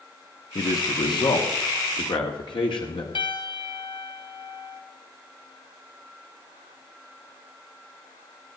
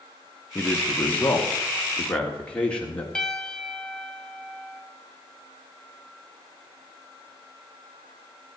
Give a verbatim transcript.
It is the result, the gratification that